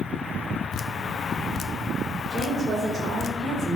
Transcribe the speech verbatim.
James was a tall, handsome